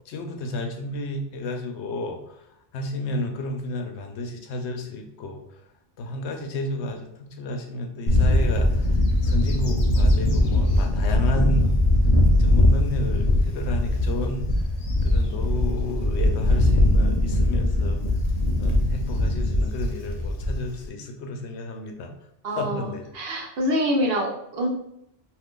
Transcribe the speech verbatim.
지금부터 잘 준비해가지고 하시면은 그런 분야를 반드시 찾을 수 있고, 또 한 가지 재주가 아주 특출나시면 또 이 사회가 선진국화 되고 뭐 다양한 전문 능력을 필요로 하니까 좋은 그런 노후에도 할 수 있는 있으면서 어, 행복하실 수 있는 그런 일을 뭐 찾을 수 있을 거로 생각합니다. 아, 네. 선생님이랑 어,